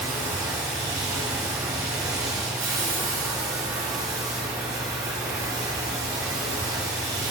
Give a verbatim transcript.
(no speech)